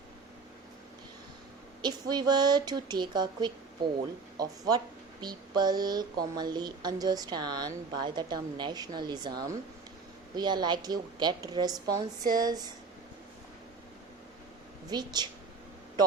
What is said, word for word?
If we were to take a quick poll of what people commonly understand by the term nationalism, we are likely to get responses which